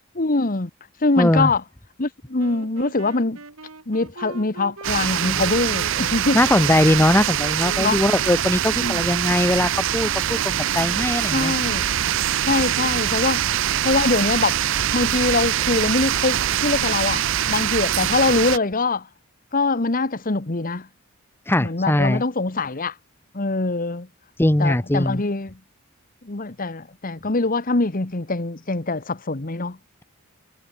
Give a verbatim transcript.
อืม ซึ่งมันก็ เออ รู้ ส อืม รู้สึกว่ามัน มี พ มี พ พลังอะ มี เพาว์เออร์ น่าสนใจดีเนาะ น่าสนใจดีเนาะ จะไดเ้นาะ ดูว่าแบบ เออ คนนี้เขาพูดกับเรายังไง เวลาเขาพูด เขาพูดตรงกับใจไหม อะไรอใชย่ างเงี้ย ใช่ ๆ เพราะว่า เพราะว่าเดี๋ยวเนี้ยแบบบางทีเราคุยเราไม่รู้เขาพูดอะไรกับเราอะ บางทีอะ แต่ถ้าเรารู้เลยก็ ก็มันน่าจะสนุกดีนะ ค่ะ เหมือนแใบชบเราไม่่ ต้องสงสัยอะ เออ แต่ จริงค่ะ จริง แต่บางที ม แต่ แต่ก็ไม่รู้ว่าถ้ามีจริง ๆ เจง เจงจะสับสนไหมเนาะ?